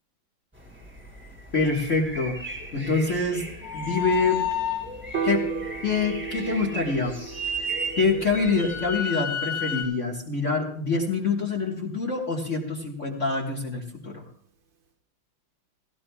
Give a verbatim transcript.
Perfecto. Entonces, dime, ¿qué, qué, qué te gustaría? ¿Qué, qué habilidad, qué habilidad preferirías? ¿Mirar diez minutos en el futuro o ciento cincuenta años en el futuro?